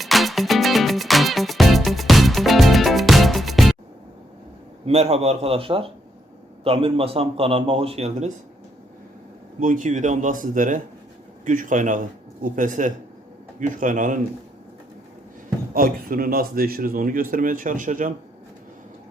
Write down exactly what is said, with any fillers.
Merhaba arkadaşlar. Damir Masam kanalıma hoş geldiniz. Bugünkü videomda sizlere güç kaynağı U P S güç kaynağının aküsünü nasıl değiştiririz onu göstermeye çalışacağım.